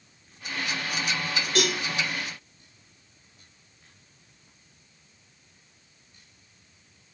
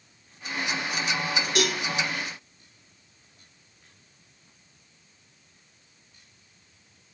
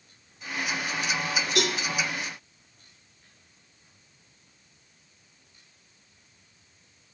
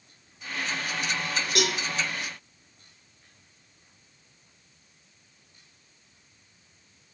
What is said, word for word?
(no speech)